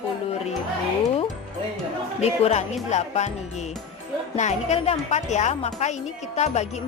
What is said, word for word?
puluh ribu dikurangi delapan Y. Nah, ini kan ada empat ya, maka ini kita bagi